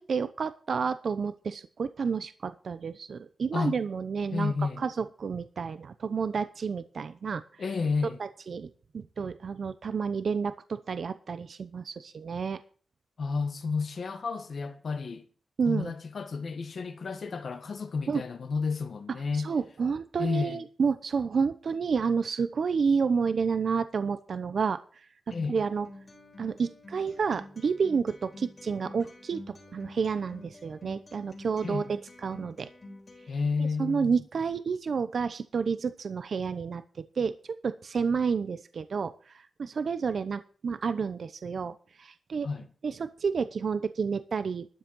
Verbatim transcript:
てよかったと思ってすっごい楽しかったです。今であ、もね、えなんか家え、族みたいな、友達みたいなええ、人たええ。ちと、あの、たまに連絡取ったりあったりしますしね。ああ、そのシェアハウスでやっぱりうん。友達かつね、一緒に暮らしてたから家族みうん。たいなものですもんあ、ね。そう、本当ええ、に、もう、そう、本当に、あの、すごいいい思い出だなって思ったのが、やっぱりええ、あの、あのいっかいがリビングとキッチンが大きいとあの部屋なんですよね。あの共同でえ使うので。え、で、そのええ、にかい以上がひとりずつの部屋になってて、ちょっと狭いんですけど、まあ、それぞれな、まあ、あるんですよ。で、はい。で、そっちで基本的に寝たり、